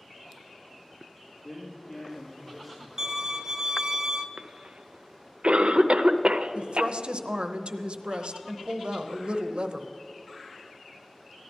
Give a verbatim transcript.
He thrust his arm into his breast and pulled out a little lever.